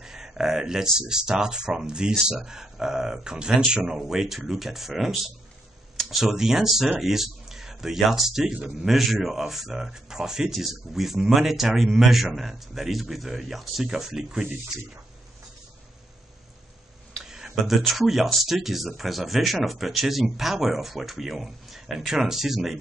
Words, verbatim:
Uh, let's start from this uh, uh, conventional way to look at firms. So the answer is the yardstick, the measure of the profit, is with monetary measurement, that is, with the yardstick of liquidity. But the true yardstick is the preservation of purchasing power of what we own, and currencies may